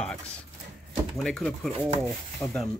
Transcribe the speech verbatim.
box when they could have put all of them